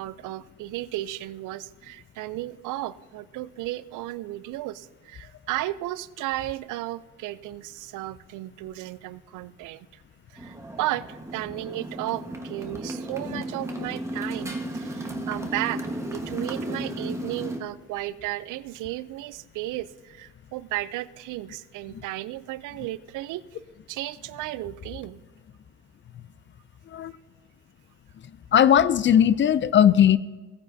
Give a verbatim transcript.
out of irritation was turning off autoplay on videos. I was tired of getting sucked into random content, but turning it off gave me so much of my time uh, back. It made my evening uh, quieter and gave me space for better things. And Tiny Button literally changed my routine. I once deleted a game